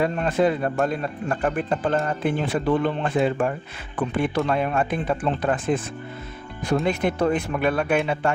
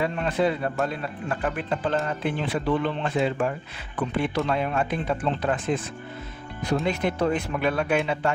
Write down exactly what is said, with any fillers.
Ayan mga sir, nabali na, nakabit na pala natin yung sa dulo mga sir. Kumplito na yung ating tatlong trusses. So next nito is maglalagay na tayo